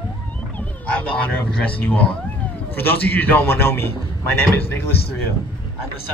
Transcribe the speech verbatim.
I have the honor of addressing you all. For those of you who don't know me, my name is Nicholas Trujillo. I'm the son